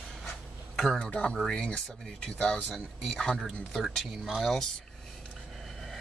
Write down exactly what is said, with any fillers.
Current odometer reading is seventy-two thousand eight hundred thirteen miles.